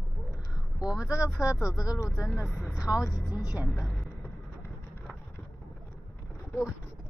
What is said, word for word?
我们这个车走这个路真的是超级惊险的。我